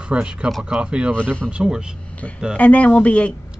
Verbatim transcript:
fresh cup of coffee of a different source. But, uh, and then we'll be